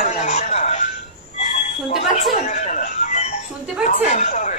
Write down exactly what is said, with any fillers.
শুনতে পাচ্ছেন? শুনতে পাচ্ছেন?